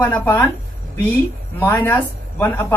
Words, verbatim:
one upon B minus one upon